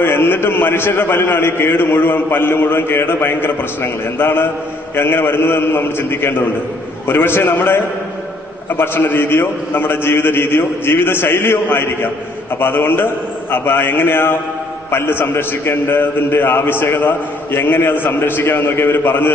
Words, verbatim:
എന്നിട്ടും മനുഷ്യരുടെ പല്ലിനാണ് ഈ കേട് മുഴുവൻ, പല്ല് മുഴുവൻ കേട്, ഭയങ്കര പ്രശ്നങ്ങൾ. എന്താണ് എങ്ങനെ വരുന്നതെന്ന് നമ്മൾ ചിന്തിക്കേണ്ടതുണ്ട്. ഒരുപക്ഷെ നമ്മുടെ ഭക്ഷണ രീതിയോ നമ്മുടെ ജീവിത രീതിയോ ജീവിത ശൈലിയോ ആയിരിക്കാം. അപ്പൊ അതുകൊണ്ട് അപ്പൊ എങ്ങനെയാ പല്ല് സംരക്ഷിക്കേണ്ടതിന്റെ ആവശ്യകത, എങ്ങനെ അത് സംരക്ഷിക്കാമെന്നൊക്കെ ഇവർ പറഞ്ഞു